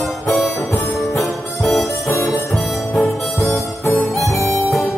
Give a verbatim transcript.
(no speech)